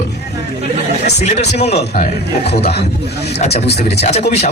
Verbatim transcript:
সিলেটের শ্রীমঙ্গল, ও খোদা। আচ্ছা বুঝতে পেরেছি। আচ্ছা কবি